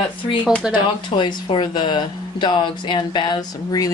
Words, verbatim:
Got three dog toys for the dogs, and Baz really